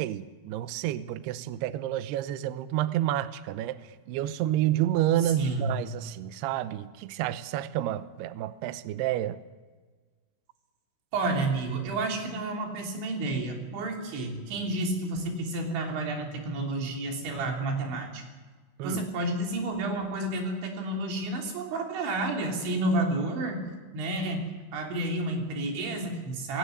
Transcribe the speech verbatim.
sei, não sei, porque assim, tecnologia às vezes é muito matemática, né? E eu sou meio de humanas Sim. demais, assim, sabe? O que que você acha? Você acha que é uma, é uma péssima ideia? Olha, amigo, eu acho que não é uma péssima ideia. Por quê? Quem disse que você precisa trabalhar na tecnologia, sei lá, com matemática? Você Hum, pode desenvolver alguma coisa dentro da tecnologia na sua própria área, ser inovador, né? Abre aí uma empresa, quem sabe?